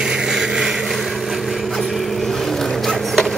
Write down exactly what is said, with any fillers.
(no speech)